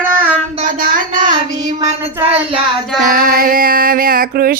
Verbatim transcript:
રામ દાદાના વિમાન ચાલ્યા જાય. આવ્યા કૃષ્ણ